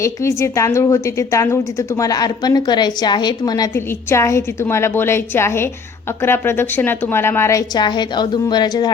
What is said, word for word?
एकवीस जे तांदूळ होते ते तांदूळ तिथं तुम्हाला अर्पण करायचे आहेत. मनातील इच्छा आहे ती तुम्हाला बोलायची आहे. अकरा प्रदक्षिणा तुम्हाला मारायच्या आहेत. औदुंबराच्या झाड